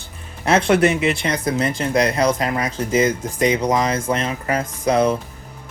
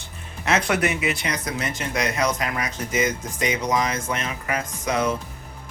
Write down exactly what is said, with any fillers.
I actually didn't get a chance to mention that Hell's Hammer actually did destabilize Leon Crest, so